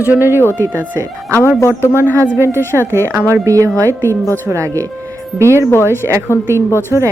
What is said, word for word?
দুজনেরই অতীত আছে। আমার বর্তমান হাজবেন্ডের সাথে আমার বিয়ে হয় তিন বছর আগে। বিয়ের বয়স এখন তিন বছর